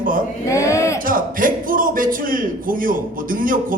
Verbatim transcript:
번. 네. 자, 백 퍼센트 매출 공유, 뭐 능력 공유.